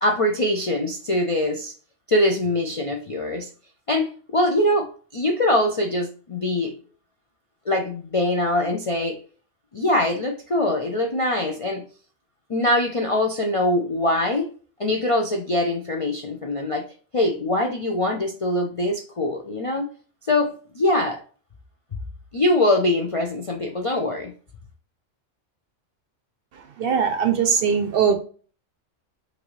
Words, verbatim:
apportations to this to this mission of yours. And well, you know, you could also just be like banal and say, yeah, it looked cool, it looked nice. And now you can also know why, and you could also get information from them like, hey, why did you want this to look this cool, you know? So yeah, you will be impressing some people, don't worry. Yeah, I'm just saying, oh,